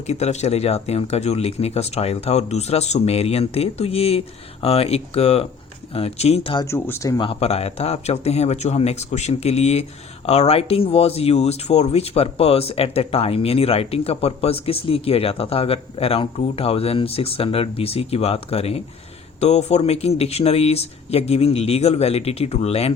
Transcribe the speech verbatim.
की तरफ चले जाते हैं, उनका जो लिखने का स्टाइल था, और दूसरा सुमेरियन थे। तो ये एक चेंज था जो उस टाइम वहाँ पर आया था। अब चलते हैं बच्चों हम नेक्स्ट क्वेश्चन के लिए। Writing was used for which purpose at the time, यानी राइटिंग का पर्पस किस लिए किया जाता था अगर around two thousand six hundred BC की बात करें तो? फॉर मेकिंग डिक्शनरीज या giving legal validity to land